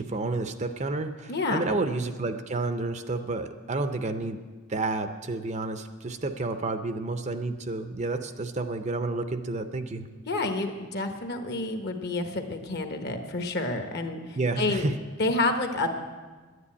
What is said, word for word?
for only the step counter. I mean, I Yeah. would use it for like the calendar and stuff, but I don't think I need that to be honest. The step count would probably be the most I need to. Yeah, that's that's definitely good. I'm gonna look into that. Thank you. Yeah, you definitely would be a Fitbit candidate for sure. And Yeah. they they have like a